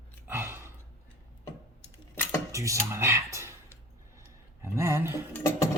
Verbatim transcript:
do some of that. And then